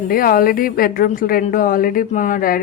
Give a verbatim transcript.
అండి already bedrooms రెండు already మా డాడీ